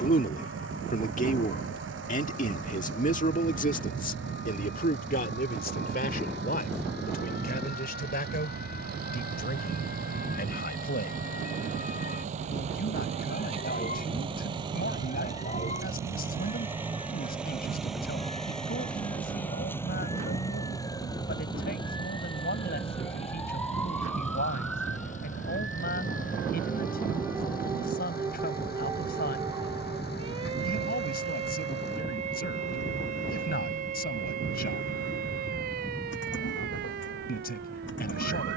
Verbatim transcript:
gloomily from the gay world and end his miserable existence in the approved Guy Livingston fashion of life between Cavendish tobacco, deep drinking, and high play. You not come and guide you to Martin Nightlife as Missus Wyndham? He is anxious to tell me. Talking cheap, old man, talking. But it takes more than one lesson to teach a fool to be wise. And old man, get in the teens before the sun and travel out of sight. He had always thought Sybil very reserved, if not somewhat shy. Lunatic and a charlatan.